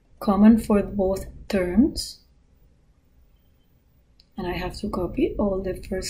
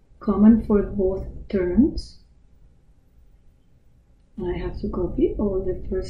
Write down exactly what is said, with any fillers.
common for both terms. And I have to copy all the first